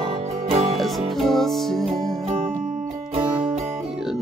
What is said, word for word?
as a person.